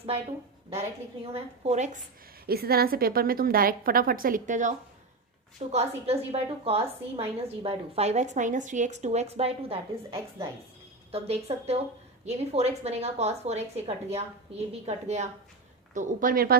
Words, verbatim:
By two direct लिख रही हूँ मैं फोर एक्स। इसी तरह से पेपर में तुम डायरेक्ट फटाफट से लिखते जाओ। To cos C plus D by two cos C minus D by two five x minus three x to x by two that is x guys. तो अब देख सकते हो ये भी फोर एक्स बनेगा, कॉस फोर एक्स ये cut गया, ये भी कट गया, तो ऊपर मेरे पास